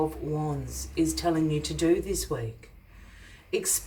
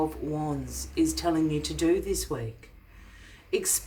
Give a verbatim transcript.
of Wands is telling you to do this week. Expect